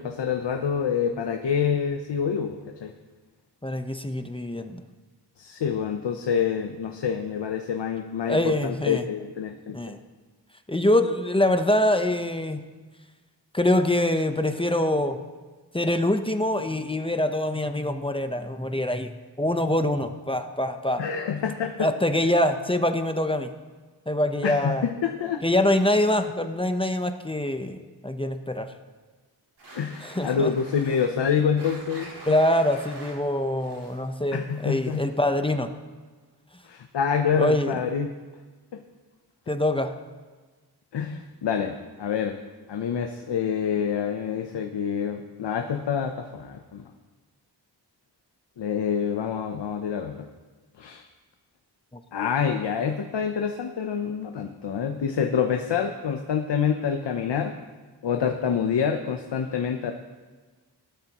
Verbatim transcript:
pasar el rato, eh, ¿para qué sigo vivo? ¿Cachai? ¿Para qué seguir viviendo? Sí, pues entonces, no sé, me parece más, más Eh, importante eh, tener gente. eh. Y yo, la verdad, eh, creo que prefiero ser el último y, y ver a todos mis amigos morir, morir ahí, uno por uno, pa, pa, pa, hasta que ya sepa que me toca a mí, sepa que ya, que ya no hay nadie más, no hay nadie más que a quien esperar. Ah, tú, tú soy medio sádico entonces. Claro, así tipo, no sé, el, el padrino. Ah, claro, el Oye, Madrid. te toca. Dale, a ver, a mí me, eh, a mí me dice que... No, esta está, está fuera, esta no. Le, vamos, vamos a tirar otra. Ay, ya, esta está interesante, pero no tanto. ¿Eh? Dice tropezar constantemente al caminar o tartamudear constantemente al...